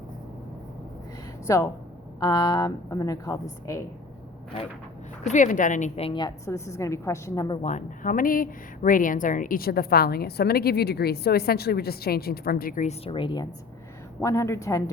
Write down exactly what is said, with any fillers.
So um, I'm going to call this A, right? Because we haven't done anything yet. So this is going to be question number one. How many radians are in each of the following? So I'm going to give you degrees. So essentially we're just changing from degrees to radians. one hundred ten